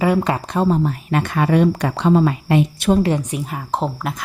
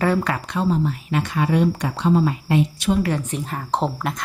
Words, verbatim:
เริ่มกลับเข้ามาใหม่นะคะเริ่มกลับเข้ามาใหม่ในช่วงเดือนสิงหาคมนะคะ